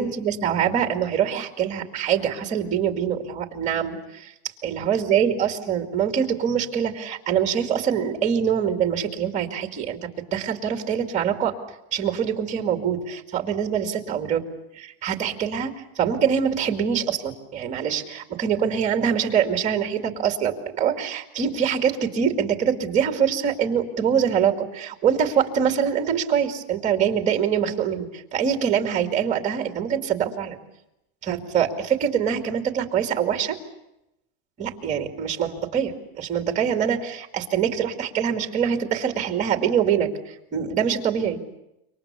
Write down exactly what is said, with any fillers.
انت مستوعبة انه هيروح يحكي لها حاجة حصلت بيني وبينه؟ اللي هو نعم. اللي هو ازاي اصلا ممكن تكون مشكلة؟ انا مش شايفة اصلا ان اي نوع من المشاكل ينفع يتحكي. انت بتدخل طرف ثالث في علاقة مش المفروض يكون فيها موجود، سواء بالنسبة للست او الراجل. هتحكي لها؟ فممكن هي ما بتحبنيش اصلا، يعني معلش، ممكن يكون هي عندها مشاعر مشاعر ناحيتك اصلا. اللي هو في في حاجات كتير انت كده بتديها فرصة انه تبوظ العلاقة. وانت في وقت مثلا انت مش كويس، انت جاي متضايق مني ومخنوق مني، فاي كلام هيتقال وقتها انت ممكن تصدقه فعلا. ف- ففكرة انها كمان تطلع كويسة او وحشة، لا يعني مش منطقية. مش منطقية ان انا استناك تروح تحكي لها مشكلة وهي تتدخل تحلها بيني وبينك. ده مش الطبيعي.